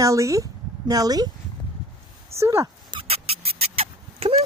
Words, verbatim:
Nellie, Nellie, Sula.